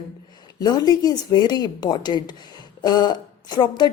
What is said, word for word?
Learning is very important. Uh, from the